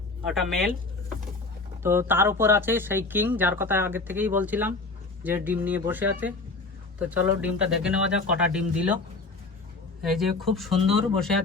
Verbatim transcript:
ওটা মেল। তো তার উপর আছে সেই কিং, যার কথা আগে থেকেই বলছিলাম যে ডিম নিয়ে বসে আছে। তো চলো ডিমটা দেখে নেওয়া যাক কটা ডিম দিল। এই যে খুব সুন্দর বসে আছে।